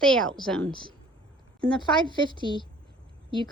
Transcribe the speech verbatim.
stay out zones. In the five fifty, you